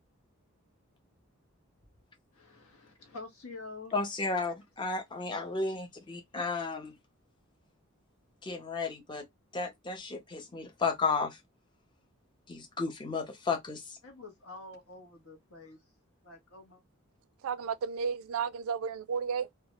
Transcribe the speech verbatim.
Osio. Osio. I, I mean, I really need to be um getting ready, but that, that shit pissed me the fuck off. These goofy motherfuckers. It was all over the place. Like, oh my. Talking about them niggas noggins over in forty-eight?